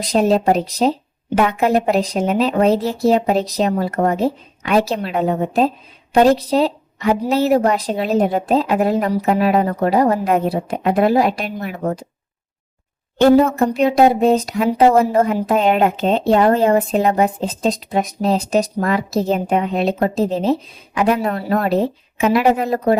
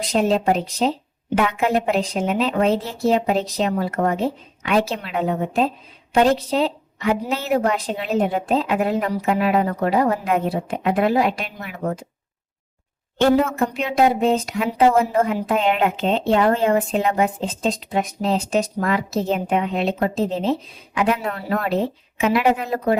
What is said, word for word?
ಕೌಶಲ್ಯ ಪರೀಕ್ಷೆ, ದಾಖಲೆ ಪರಿಶೀಲನೆ, ವೈದ್ಯಕೀಯ ಪರೀಕ್ಷೆಯ ಮೂಲಕವಾಗಿ ಆಯ್ಕೆ ಮಾಡಲಾಗುತ್ತೆ. ಪರೀಕ್ಷೆ ಹದಿನೈದು ಭಾಷೆಗಳಲ್ಲಿ ಇರುತ್ತೆ. ಅದರಲ್ಲಿ ನಮ್ಮ ಕನ್ನಡನೂ ಕೂಡ ಒಂದಾಗಿರುತ್ತೆ. ಅದರಲ್ಲೂ ಅಟೆಂಡ್ ಮಾಡ್ಬೋದು. ಇನ್ನು ಕಂಪ್ಯೂಟರ್ ಬೇಸ್ಡ್ ಹಂತ ಒಂದು ಹಂತ ಎರಡಕ್ಕೆ ಯಾವ ಯಾವ ಸಿಲೆಬಸ್, ಎಷ್ಟೆಷ್ಟು ಪ್ರಶ್ನೆ, ಎಷ್ಟೆಷ್ಟು ಮಾರ್ಕಿಗೆ ಅಂತ ಹೇಳಿ ಕೊಟ್ಟಿದ್ದೀನಿ. ಅದನ್ನು ನೋಡಿ. ಕನ್ನಡದಲ್ಲೂ ಕೂಡ